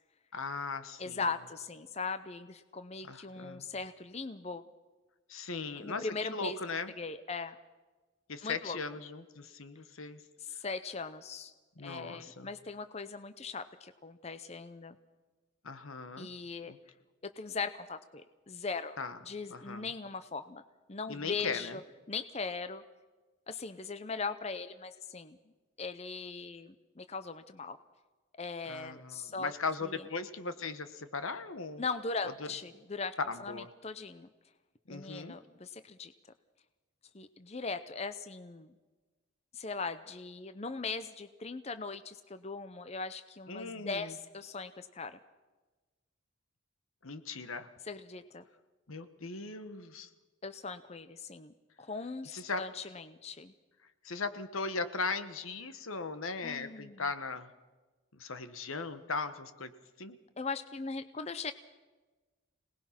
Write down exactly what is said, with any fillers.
Ah, sim. Exato, assim, sabe, ainda ficou meio que um Aham. certo limbo Sim. no Nossa, que primeiro mês louco, que eu né. cheguei. É, E muito sete louco. anos juntos, assim, vocês sete anos. Eh, Nossa. mas tem uma coisa muito chata que acontece ainda Aham. e O quê? eu tenho zero contato com ele, zero, Tá. de Aham. nenhuma forma. Não E nem quer, né? vejo, nem quero, assim, desejo o melhor pra ele, mas, assim, ele me causou muito mal. Eh, Ah, só mas causou que depois que vocês já se separaram? Não, Ou dura durante, durante o tá, relacionamento boa. todinho. Menino, Uhum. você acredita que direto, é assim, sei lá, de num mês de trinta noites que eu durmo, eu acho que umas Hum. dez eu sonho com esse cara. Mentira. Você acredita? Meu Deus. Eu sonho com ele, sim, E você já constantemente. você já tentou ir atrás disso, né, Hum. tentar na na sua religião e tal, essas coisas assim? Eu acho que na re quando eu che